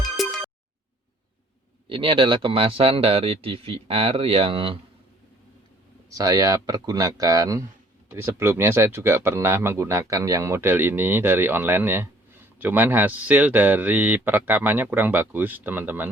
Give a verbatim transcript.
Ini adalah kemasan dari D V R yang saya pergunakan. Jadi sebelumnya saya juga pernah menggunakan yang model ini dari online ya. Cuman hasil dari perekamannya kurang bagus teman-teman.